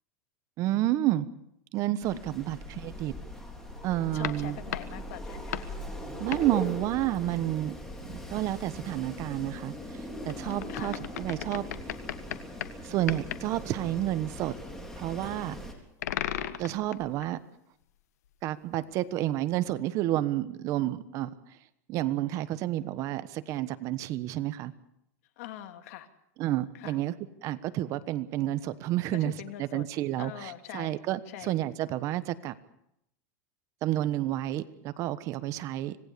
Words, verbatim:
อืม เงินสดกับบัตรเครดิต เอ่ชอบใช้อ แบบไหนมากกว่ากันคะ? บ้านมองว่ามันก็แล้วแต่สถานการณ์นะคะ แต่ชอบ คช่อบ ะ แต่ชอบ ส่วนใหญ่ชอบใช้เงินสด เพราะว่า จะชอบแบบว่า กั๊กบัดเจดตัวเองไว้ เงินสดนี่คือรวม รวม เอ่อ อย่างเมืองไทยเขาจะมีแบบว่าสแกนจากบัญชี ใช่ไหมคะ? อา ค่ะ เออ คอย่่างะ งี้ก็คือ อา ก็ถือว่าเป็น เป็นเงินสด เพราะมันคกื็อเถงิืนสดในบัญอเป็นเงินสด ชีเรเา ออ ใชใช่ ่ ก็ใช่ ส่วนใหญ่จะแบบว่าจะกัก จำนวนหนึ่งไว้ แล้วก็โอเคเอาไว้ใช้